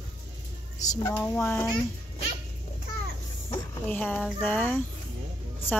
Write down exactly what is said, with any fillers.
small one. We have the